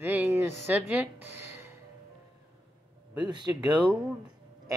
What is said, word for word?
Today's subject, boosted gold